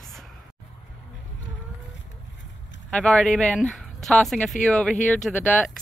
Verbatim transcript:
I've already been tossing a few over here to the ducks.